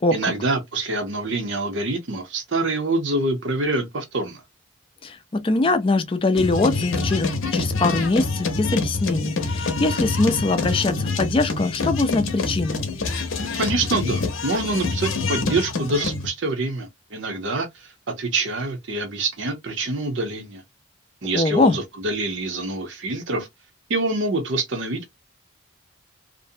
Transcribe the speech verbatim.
О, как. Иногда после обновления алгоритмов старые отзывы проверяют повторно. Вот у меня однажды удалили отзыв через, через пару месяцев без объяснения. Есть ли смысл обращаться в поддержку, чтобы узнать причину? Конечно, да. Можно написать в поддержку даже спустя время. Иногда отвечают и объясняют причину удаления. Если Ого, отзыв удалили из-за новых фильтров, его могут восстановить.